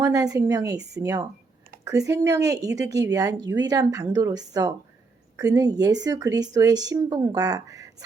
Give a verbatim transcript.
영원한 생명에 있으며 그 생명에 이르기 위한 유일한 방도로서 그는 예수 그리스도의 신분과